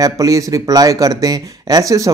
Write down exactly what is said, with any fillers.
Please reply कर दें। ऐसे